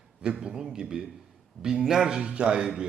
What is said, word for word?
Ve bunun gibi binlerce hikayeyi duyabilirsiniz.